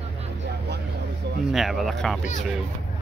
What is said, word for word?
No, but that can't be true.